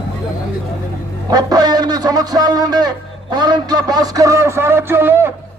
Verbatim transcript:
ముప్పై ఎనిమిది సంవత్సరాల నుండి కోరంట్ల భాస్కర్ రావు సారథ్యంలో